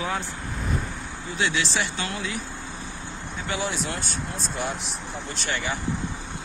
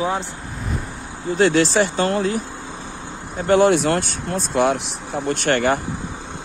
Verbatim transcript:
E o D D Sertão ali é Belo Horizonte, Montes Claros. Acabou de chegar.